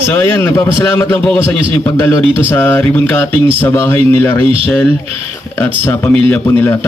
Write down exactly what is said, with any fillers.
So ayan, nagpapasalamat lang po ako sa inyo sa inyong pagdalo dito sa ribbon cutting sa bahay nila Rachel at sa pamilya po nila.